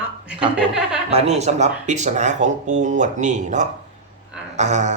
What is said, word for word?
ครับผมบาดนี้สำหรับปริศนาของปูงวดนี้เนาะอ่า